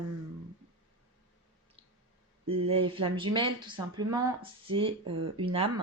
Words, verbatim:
Les flammes jumelles, tout simplement, c'est euh, une âme